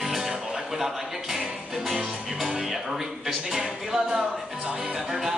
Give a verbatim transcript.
Like without like you can't. Then you should be lonely ever eating fish and you can't feel alone if it's all you've ever known.